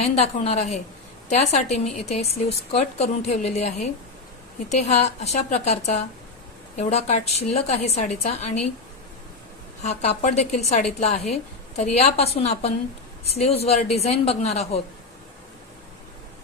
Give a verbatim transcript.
Design दाखवणार आहे त्यासाठी मी इथे स्लीव्स कट करून ठेवलेली आहे। इथे हा अशा प्रकारचा एवढा काठ शिल्लक आहे साडीचा आणि हा कापड देखील साडीतला आहे। तर यापासून आपण स्लीव्स वर डिझाइन बघणार आहोत।